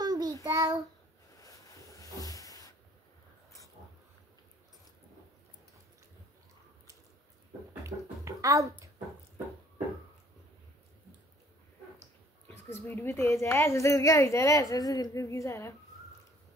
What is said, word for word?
Bì cao. Out. इसकी speed भी तेज है, ऐसे करके जा रहा है, ऐसे करके जा रहा है।